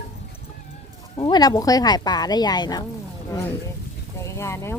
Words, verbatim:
โอ้ยเราบ่เคยขายปลาได้ยายนะแต่ยายแล้ว